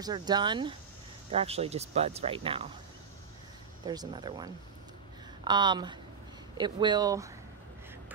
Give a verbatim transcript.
Are done. They're actually just buds right now. There's another one. Um, it will